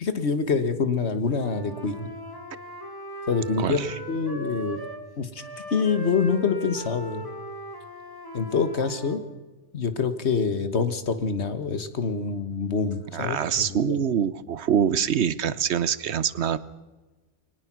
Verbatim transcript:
Fíjate que yo me quedaría con una, alguna de Queen. O sea, ¿Cuál? definitivamente. eh, Fíjate que no, nunca lo he pensado. En todo caso, yo creo que Don't Stop Me Now es como un boom, ¿sabes? Ah, su, uh, uh, sí, canciones que han sonado.